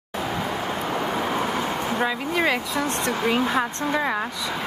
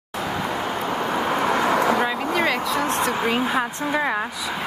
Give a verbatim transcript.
Driving directions to Green Hudson Garage.